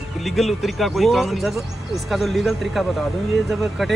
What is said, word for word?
Legal तरीका कोई कानूनी? जब इसका जो लीगल तरीका बता दूं, ये जब कटे